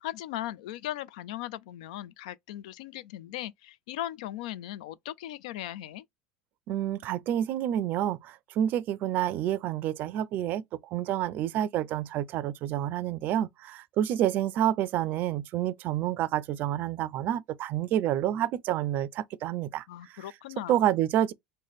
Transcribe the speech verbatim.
하지만 의견을 반영하다 보면 갈등도 생길 텐데 이런 경우에는 어떻게 해결해야 해? 음, 갈등이 생기면요, 중재기구나 이해관계자 협의회 또 공정한 의사결정 절차로 조정을 하는데요. 도시재생 사업에서는 중립 전문가가 조정을 한다거나 또 단계별로 합의점을 찾기도 합니다. 아, 그렇구나. 속도가 늦어지면